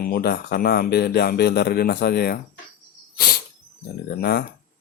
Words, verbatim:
mudah karena ambil diambil dari denah saja ya. Dari denah